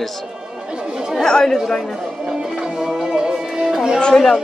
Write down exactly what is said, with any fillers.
He öyledir aynen. Şöyle al.